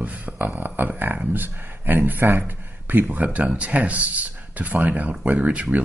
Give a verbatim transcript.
of, uh, of atoms, and in fact, people have done tests to find out whether it's really